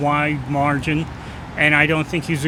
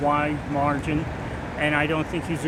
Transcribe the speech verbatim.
wide margin, and I don't think he's